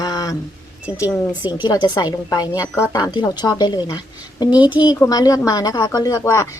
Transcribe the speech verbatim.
จริงๆสิ่งที่เราจะใส่ลงไปเนี่ยก็ตามที่เราชอบได้เลยนะวันนี้ที่ครูมาเลือกมานะคะก็เลือกว่า